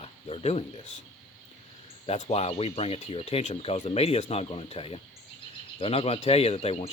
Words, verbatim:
they're doing this. That's why we bring it to your attention, because the media is not going to tell you. They're not going to tell you that they want